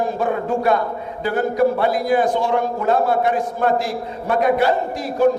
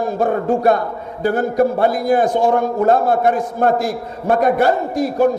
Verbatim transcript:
berduka dengan kembalinya seorang ulama karismatik, maka ganti konsep